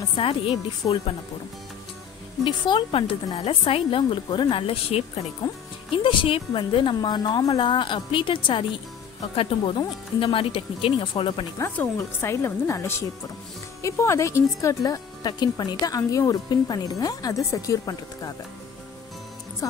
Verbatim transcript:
சாரியை இப்படி ஃபோல்ட் பண்ண போறோம். இப்படி ஃபோல்ட் பண்றதுனால சைடுல உங்களுக்கு ஒரு நல்ல ஷேப் கிடைக்கும். இந்த ஷேப் வந்து நம்ம நார்மலா ப்ளீட்டட் சாரி கட்டும் போதும் இந்த மாதிரி டெக்னிக்கே நீங்க ஃபாலோ பண்ணிக்கலாம். ஸோ உங்களுக்கு சைட்ல வந்து நல்ல ஷேப் வரும். இப்போ அதை இன்ஸ்கர்ட்ல டக்கின் பண்ணிட்டு அங்கேயும் ஒரு பின் பண்ணிடுங்க, அது செக்யூர் பண்றதுக்காக. ஸோ